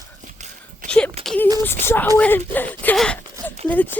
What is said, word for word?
Szybkim strzałem lecę, lecę.